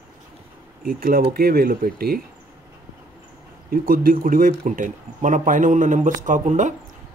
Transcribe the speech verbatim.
ఇట్లా ఒకే వేలో పెట్టి ఇవి కొద్దిగా కుడివైపుకుంటాయి, మన పైన ఉన్న నెంబర్స్ కాకుండా